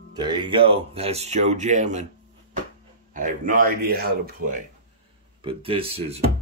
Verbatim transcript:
There you go. That's Joe jamming. I have no idea how to play, but this is